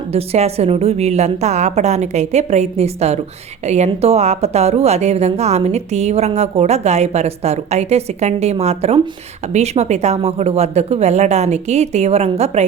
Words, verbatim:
దుశ్శాసనుడు వీళ్ళంతా ఆపడానికైతే ప్రయత్నిస్తారు. ఎంతో ఆపుతారు, అదేవిధంగా ఆమెని తీవ్రంగా కూడా గాయపరుస్తారు. అయితే శిఖండి మాత్రం భీష్మ పితామహుడు వద్దకు వెళ్ళడానికి తీవ్రంగా ప్రయత్నిస్తారు.